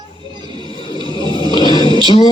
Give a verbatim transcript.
Two